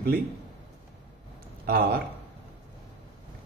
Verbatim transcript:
simply R